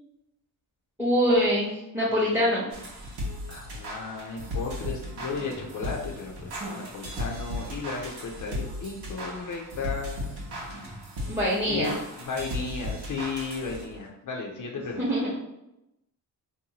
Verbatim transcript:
Uy, napolitano. Ay, postres, yo diría chocolate, pero pues no, napolitano. Y la respuesta es incorrecta. Vainilla. Vainilla, sí, vainilla. Dale, siguiente pregunta.